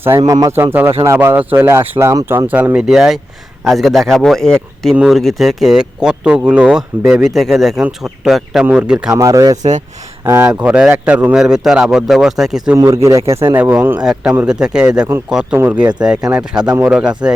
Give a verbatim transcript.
আমি মোহাম্মদ চঞ্চল হোসেন আবারও চলে আসলাম চঞ্চল মিডিয়ায়। আজকে দেখাবো একটি মুরগি থেকে কতগুলো বেবি থেকে দেখেন ছোট্ট একটা মুরগির খামার রয়েছে। ঘরের একটা রুমের ভিতর আবদ্ধ অবস্থায় কিছু মুরগি রেখেছেন এবং একটা মুরগি থেকে দেখুন কত মুরগি আছে। এখানে একটা সাদা মোরগ আছে।